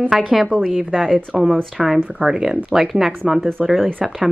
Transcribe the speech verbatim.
I can't believe that it's almost time for cardigans. Like next month is literally September.